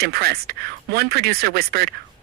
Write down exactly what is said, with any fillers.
impressed. One producer whispered,